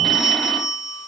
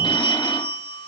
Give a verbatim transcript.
(no speech)